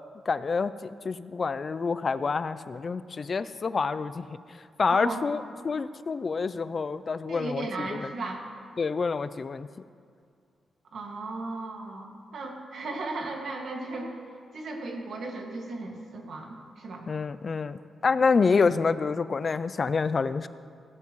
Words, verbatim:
感觉就是不管是入海关还是什么，就直接丝滑入境。反而出出出国的时候，倒是问了我几个问题，对，问了我几个问题。哦，那那那就就是回国的时候就是很丝滑，是吧？嗯嗯，哎，那你有什么比如说国内很想念的小零食？